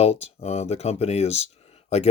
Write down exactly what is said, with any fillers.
Uh, the company is, I guess,